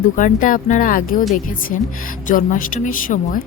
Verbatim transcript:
দোকানটা আপনারা আগেও দেখেছেন জন্মাষ্টমীর সময়